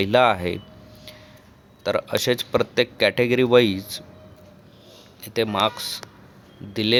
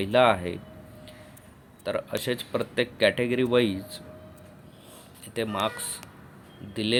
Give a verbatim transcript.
महिला आहेत. तर असेच प्रत्येक कॅटेगरी वाईज इथे मार्क्स दिले